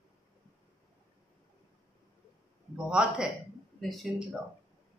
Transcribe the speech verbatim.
बहुत है, निश्चिंत रहो।